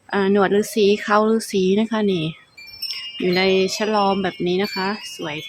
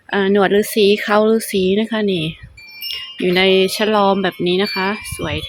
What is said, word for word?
หนวดฤาษีเขาฤาษีนะคะนี่อยู่ในฉลอมแบบนี้นะคะสวย